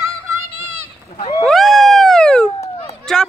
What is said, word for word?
Woo! Drop